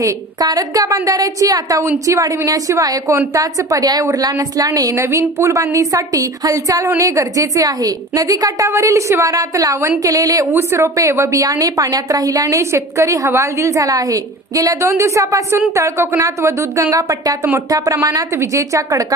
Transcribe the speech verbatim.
कारतगा बंधाऱ्याची आता उंची वाढविण्याशिवाय कोणताच पर्याय उरला नसल्याने नवीन पूल बांधणीसाठी हालचाल होणे गरजेचे आहे। नदीकाठावरील शिवारात लावण केलेले ऊस रोपे व बियाणे पाण्यात राहिल्याने शेतकरी हवालदिल झाला आहे। गेल्या दोन दिवसापासून तळ कोकणात व दूधगंगा पट्ट्यात मोठ्या प्रमाणात विजेच्या कडका